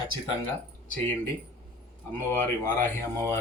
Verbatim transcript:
ఖచ్చితంగా చేయండి. అమ్మవారి వారాహి అమ్మవారి